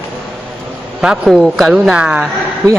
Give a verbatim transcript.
พระครูกรุณาวิ